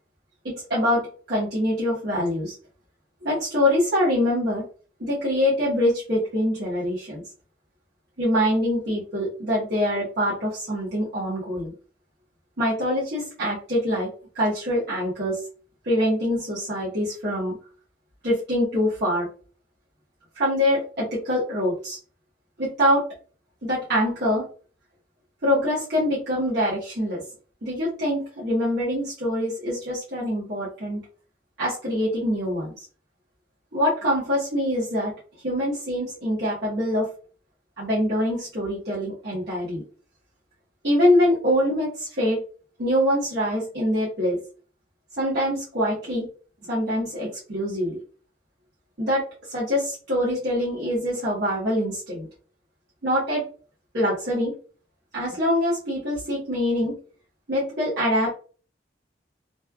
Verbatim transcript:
It's about continuity of values. When stories are remembered, they create a bridge between generations, reminding people that they are a part of something ongoing. Mythologies acted like cultural anchors, preventing societies from drifting too far from their ethical roots. Without that anchor, progress can become directionless. Do you think remembering stories is just as important as creating new ones? What comforts me is that humans seems incapable of abandoning storytelling entirely. Even when old myths fade, new ones rise in their place, sometimes quietly, sometimes explosively. That suggests storytelling is a survival instinct, not a luxury. As long as people seek meaning, myth will adapt